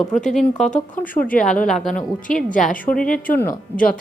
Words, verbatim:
প্রতিদিন কতক্ষণ সূর্যের আলো লাগানো উচিত যা শরীরের জন্য যথেষ্ট